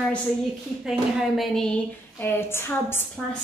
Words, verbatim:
So you're keeping how many uh, tubs, plastic